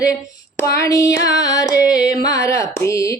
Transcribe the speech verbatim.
રે પાણિયા રે મારા પી